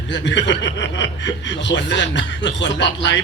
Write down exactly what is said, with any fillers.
เลื่อนไม่สุดเราควรเลื่อนนะเราควรเลื่อน